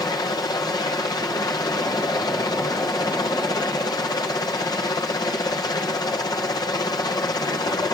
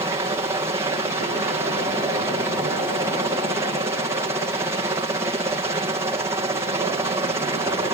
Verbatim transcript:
(no speech)